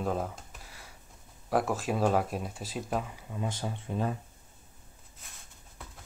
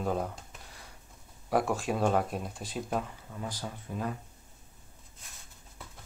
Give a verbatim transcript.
La, va cogiendo la que necesita la masa al final.